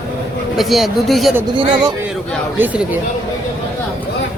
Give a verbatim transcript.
પછી દૂધી છે તો દૂધીના ભાવ વીસ રૂપિયા.